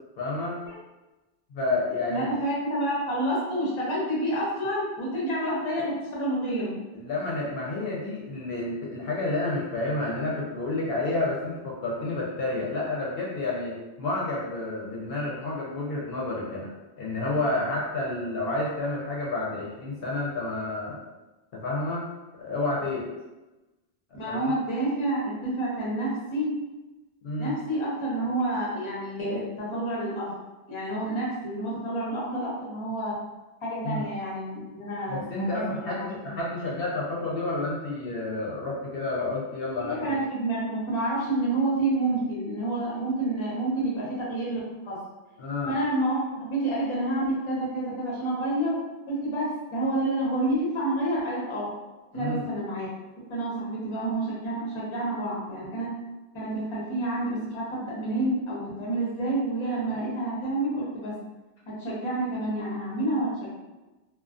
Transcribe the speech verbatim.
فاهمة؟ ده فيعني تخيل انت بقى خلصته واشتغلت بيه اصلا وترجع بقى تضيق وتشتغل غيره. لا، ما, أنا- ما هي دي ال- الحاجة اللي أنا مش فاهمها، إن أنا كنت بقول لك عليها بس أنت فكرتني بتريق. لا أنا بجد يعني معجب بدماغك، معجب بوجهة نظرك أنا. إن هو حتى لو عايز تعمل حاجة بعد عشرين سنة أنت ما أنت فاهمة، اوعى تيأس. ما هو فاهمة؟ الدافع الدافع كان نفسي، امم. نفسي اكتر ما هو يعني تطلع للافضل. يعني هو نفسي اللي هو تطلع للافضل اكتر ما هو حاجة تانية، يعني ان انا بس انت انا اصلا ابني حد او حد شجعك على الخطوه دي، ولا انت آه، رحت كده لا قلت يلا هي هبدا؟ كانت في دماغي بس ما اعرفش ان هو في ممكن ان هو ممكن ممكن يبقى في تغيير للخاص. اه. فانا لما واحده صاحبتي قالت لي انا هعمل كذا كذا كذا عشان اغير، قلت بس ده هو ده اللي أنا هو ينفع نغير. قالت اه. قلت لها بس امم. انا معاك. كنت انا وصاحبتي بقى هم شجعنا شجعنا بعض. يعني كانت كانت الخلفيه عندي بس مش عارفه ابدا منين او تتعمل ازاي، وهي لما لقيتها هتعمل قلت بس هتشجعني كمان، يعني هعملها وهتشجع.